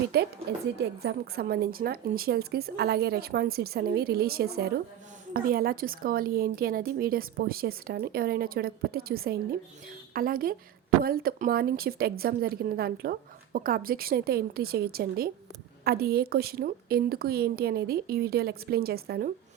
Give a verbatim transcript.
పిటెట్ SGT ఎగ్జామ్కి సంబంధించిన initial skills అలాగే రెస్పాన్సివ్స్ అనేవి రిలీజ్ చేశారు. అవి ఎలా చూసుకోవాలి ఏంటి అనేది వీడియోస్ పోస్ట్ చేస్తున్నాను, ఎవరైనా చూడకపోతే చూసేయండి. అలాగే ట్వెల్త్ మార్నింగ్ షిఫ్ట్ ఎగ్జామ్ జరిగిన దాంట్లో ఒక అబ్జెక్షన్ అయితే ఎంట్రీ చేయొచ్చండి. అది ఏ క్వశ్చను, ఎందుకు, ఏంటి అనేది ఈ వీడియోలో ఎక్స్ప్లెయిన్ చేస్తాను.